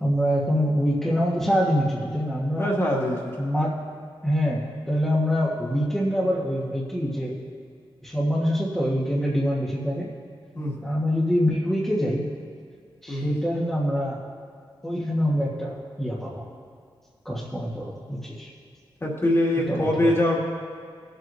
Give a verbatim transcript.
আমরা এখন উইকেন্ড আমাদের সারাদিনই ছুটি, তাই না? আমরা সারাদিন হ্যাঁ, তাহলে আমরা উইকেন্ডে আবার কি যে সব মানুষ আছে তো উইকেন্ডে ডিমান্ড বেশি থাকে। আমরা যদি মিড উইকে যাই সেটা হলে আমরা ওইখানে আমরা একটা ইয়া পাবো, কষ্ট কমে পাবো, বুঝছিস? তাহলে কবে যাও